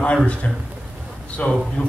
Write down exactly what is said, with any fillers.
Irish temple. So you'll